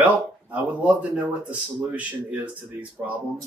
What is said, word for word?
Well, I would love to know what the solution is to these problems.